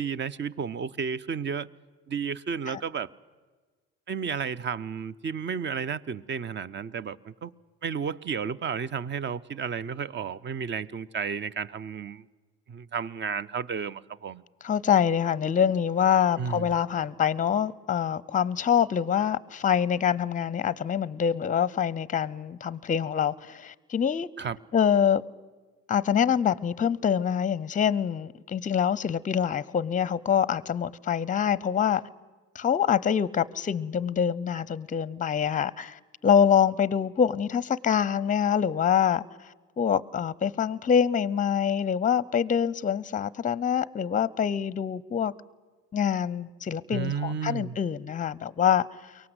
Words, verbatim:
ดีนะชีวิตผมโอเคขึ้นเยอะดีขึ้นแล้วก็แบบไม่มีอะไรทำที่ไม่มีอะไรน่าตื่นเต้นขนาดนั้นแต่แบบมันก็ไม่รู้ว่าเกี่ยวหรือเปล่าที่ทำให้เราคิดอะไรไม่ค่อยออกไม่มีแรงจูงใจในการทำอืมทำงานเท่าเดิมอะครับผมเข้าใจเลยค่ะในเรื่องนี้ว่าพอเวลาอืมผ่านไปเนาะเอ่อความชอบหรือว่าไฟในการทำงานเนี่ยอาจจะไม่เหมือนเดิมหรือว่าไฟในการทำเพลงของเราทีนี้ครับเอ่ออาจจะแนะนำแบบนี้เพิ่มเติมนะคะอย่างเช่นจริงๆแล้วศิลปินหลายคนเนี่ยเขาก็อาจจะหมดไฟได้เพราะว่าเขาอาจจะอยู่กับสิ่งเดิมๆนานจนเกินไปอะค่ะเราลองไปดูพวกนิทรรศการไหมคะหรือว่า พวกเอ่อไปฟังเพลงใหม่ๆหรือว่าไปเดินสวนสาธารณะหรือว่าไปดูพวกงานศิลปิอืนของท่านมอื่นๆน่ะค่ะแบบว่า